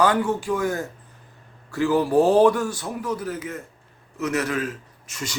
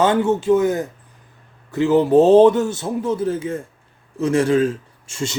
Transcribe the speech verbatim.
한국교회 그리고 모든 성도들에게 은혜를 주시옵소서.